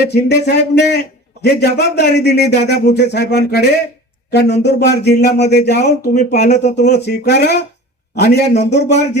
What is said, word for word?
शिंदे साहेबने जे जबाबदारी दिली दादा भुसे साहेबांकडे का नंदुरबार जिल्ह्यामध्ये जाऊन तुम्ही पालकत्व स्वीकारा आणि या नंदुरबार